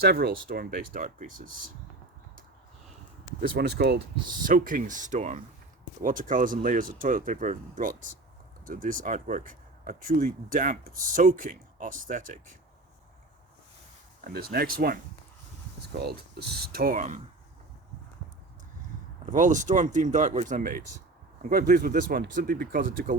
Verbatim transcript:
several storm-based art pieces. This one is called Soaking Storm. The watercolors and layers of toilet paper brought to this artwork a truly damp, soaking aesthetic. And this next one is called The Storm. Out of all the storm-themed artworks I made, I'm quite pleased with this one, simply because it took a